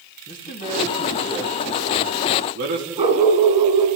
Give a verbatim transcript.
This is very Let us